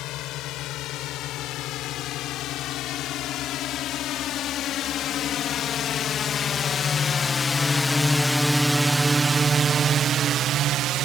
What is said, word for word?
(no speech)